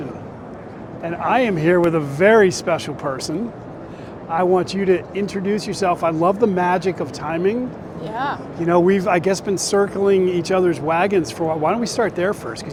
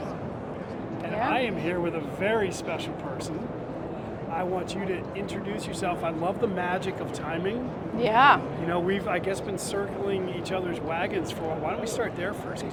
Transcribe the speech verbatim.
And I am here with a very special person. I want you to introduce yourself. I love the magic of timing. Yeah. You know, we've, I guess, been circling each other's wagons for a while. Why don't we start there first?